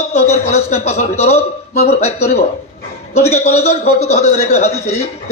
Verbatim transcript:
তহঁতৰ কলেজ কেম্পাছৰ ভিতৰত মই মোৰ বাইক কৰিব, গতিকে কলেজৰ ঘৰটো তহঁতে যেনেকৈ সাজিছিলি